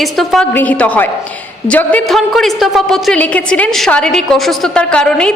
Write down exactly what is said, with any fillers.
ইস্তফা গৃহীত হয়। জগদীপ ধনকর ইস্তফাপত্রে লিখেছিলেন শারীরিক অসুস্থতার কারণেই